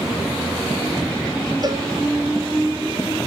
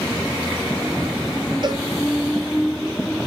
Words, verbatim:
(no speech)